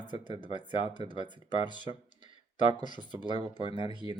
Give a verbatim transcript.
двадцяте, двадцяте, двадцять перше. Також особливо по енергії